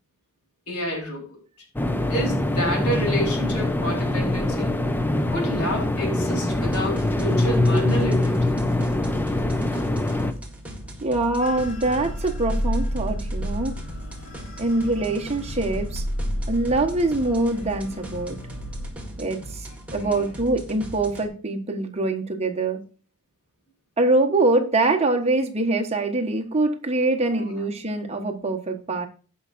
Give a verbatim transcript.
A I robot. Is that a relationship or dependency? Could love exist without mutual vulnerability? Yeah, that's a profound thought, you know. In relationships, love is more than support. It's about two imperfect people growing together. A robot that always behaves ideally could create an illusion of a perfect partner.